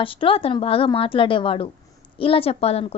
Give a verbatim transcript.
ఫస్ట్లో అతను బాగా మాట్లాడేవాడు ఇలా చెప్పాలనుకున్నాను.